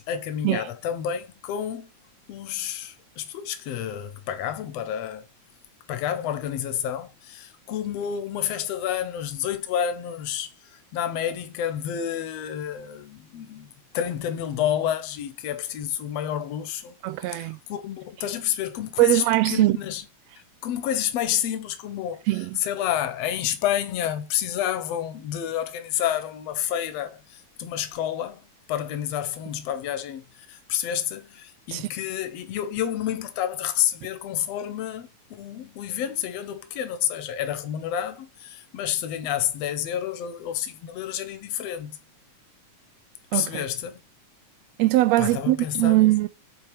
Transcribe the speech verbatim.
a caminhada também com os, as pessoas que, que pagavam para que pagavam a organização, como uma festa de anos, dezoito anos na América de trinta mil dólares e que é preciso o maior luxo. Ok. Como, estás a perceber? Como coisas, coisas mais pequenas, simples. Como coisas mais simples, como, Sim. sei lá, em Espanha precisavam de organizar uma feira de uma escola para organizar fundos para a viagem, percebeste? E Sim. que eu, eu não me importava de receber conforme o, o evento, sei onde ou pequeno, ou seja, era remunerado, mas se ganhasse dez euros ou cinco mil euros era indiferente. Percebeste? Okay. Então é basicamente um,